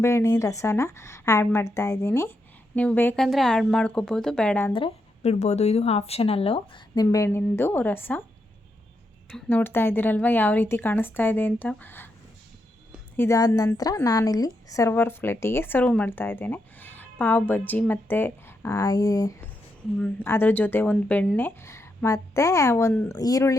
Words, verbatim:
ನಿಂಬೆಹಣ್ಣಿನ ರಸನ ಆ್ಯಡ್ ಮಾಡ್ತಾಯಿದ್ದೀನಿ. ನೀವು ಬೇಕಂದರೆ ಆ್ಯಡ್ ಮಾಡ್ಕೋಬೋದು, ಬೇಡ ಅಂದರೆ ಬಿಡ್ಬೋದು, ಇದು ಆಪ್ಷನಲ್ಲು. ನಿಂಬೆಹಣ್ಣಿಂದು ರಸ ನೋಡ್ತಾ ಇದ್ದೀರಲ್ವ ಯಾವ ರೀತಿ ಕಾಣಿಸ್ತಾ ಇದೆ ಅಂತ. ಇದಾದ ನಂತರ ನಾನಿಲ್ಲಿ ಸರ್ವರ್ ಪ್ಲೇಟಿಗೆ ಸರ್ವ್ ಮಾಡ್ತಾಯಿದ್ದೇನೆ. ಪಾವ್ ಬಜ್ಜಿ ಮತ್ತು ಅದ್ರ ಜೊತೆ ಒಂದು ಬೆಣ್ಣೆ ಮತ್ತು ಒಂದು ಈರುಳ್ಳಿ